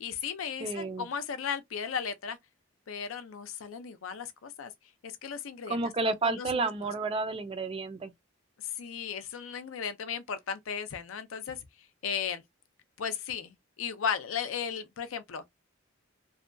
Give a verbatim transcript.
Y sí, me dice Sí. cómo hacerla al pie de la letra, pero no salen igual las cosas. Es que los Como ingredientes que le no son falta los el mismos. amor, ¿verdad?, del ingrediente. Sí, es un ingrediente muy importante ese, ¿no? Entonces, eh, pues sí, igual, le el por ejemplo